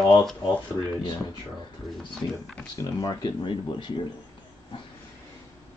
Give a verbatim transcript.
All, all three. I just yeah. make sure all three is good. I'm just gonna mark it right about here.